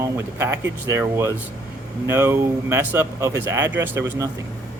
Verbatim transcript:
With the package, there was no mess up of his address. There was nothing.